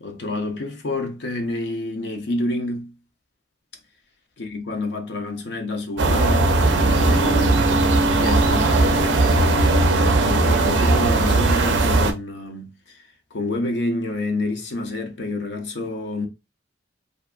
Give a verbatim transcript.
L'ho trovato più forte nei, nei featuring che quando ha fatto la canzone da solo. Con, con Gue Pequeno e Nerissima Serpe, che è un ragazzo